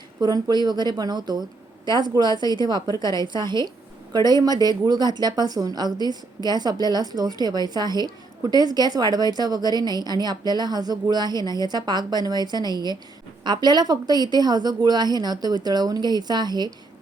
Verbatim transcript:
पुरणपोळी वगैरे बनवतो त्याच गुळाचा इथे वापर करायचा आहे। कढईमध्ये गूळ घातल्यापासून अगदीच गॅस आपल्याला स्लो ठेवायचा आहे, कुठेच गॅस वाढवायचा वगैरे नाही। आणि आपल्याला हा जो गूळ आहे ना याचा पाक बनवायचा नाही आहे, आपल्याला फक्त इथे हा जो गूळ आहे ना तो वितळवून घ्यायचा आहे।